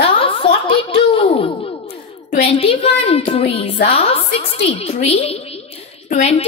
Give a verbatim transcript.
are forty-two. twenty-one threes are sixty-three. twenty